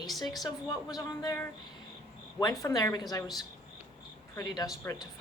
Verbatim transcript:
basics of what was on there. Went from there because I was pretty desperate to